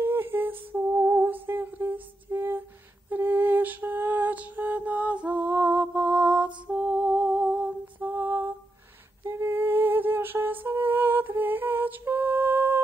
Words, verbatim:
Иисусе Христе, пришедший на запад солнца, видевший свет вечерний,